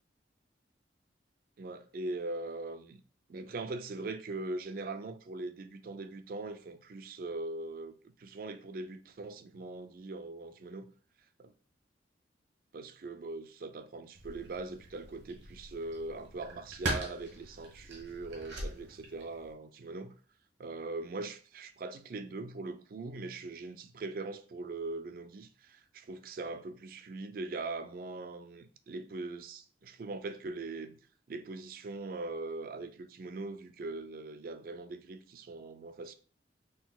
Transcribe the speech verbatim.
Ouais et hem, après en fait, c'est vrai que généralement pour les débutants, débutants, ils font plus, heu, plus souvent les cours débutants, c'est uniquement en gi en ou en kimono. Parce que, bah, ça t'apprend un petit peu les bases et puis tu as le côté plus, heu, un peu art martial avec les ceintures, heu, tu as vu et cetera en kimono. Heu, moi je je pratique les deux pour le coup, mais je j'ai une petite préférence pour le le no-gi. Je trouve que c'est un peu plus fluide, il y a moins, mmh, les pos je trouve en fait que les les positions, heu, avec le kimono, vu que, heu, il y a vraiment des grips qui sont moins faciles